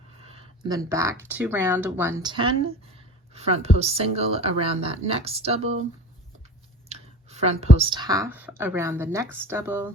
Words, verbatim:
and then back to round one ten, front post single around that next double, front post half around the next double,